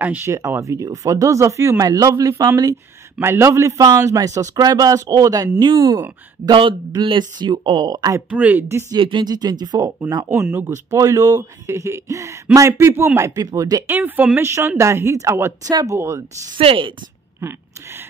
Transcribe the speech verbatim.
and share our video. For those of you, my lovely family, my lovely fans, my subscribers, old and new, God bless you all. I pray this year twenty twenty-four, una own no go spoil. My people, my people, the information that hit our table said hmm,